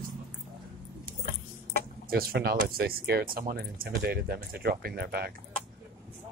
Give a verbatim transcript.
Just for knowledge, they scared someone and intimidated them into dropping their bag.